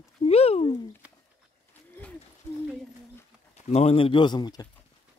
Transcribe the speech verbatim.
No, nervioso, muchacho.